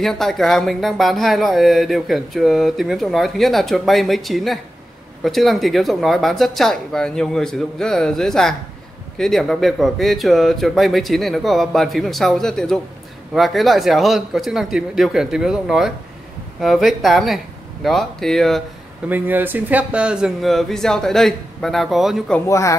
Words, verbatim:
Hiện tại cửa hàng mình đang bán hai loại điều khiển tìm kiếm giọng nói. Thứ nhất là chuột bay Make chín này, có chức năng tìm kiếm giọng nói, bán rất chạy và nhiều người sử dụng rất là dễ dàng. Cái điểm đặc biệt của cái chuột, chuột bay Make chín này nó có bàn phím đằng sau rất tiện dụng. Và cái loại rẻ hơn có chức năng tìm điều khiển tìm kiếm giọng nói uh, vê ích tám này. Đó thì uh, mình xin phép uh, dừng video tại đây. Bạn nào có nhu cầu mua hàng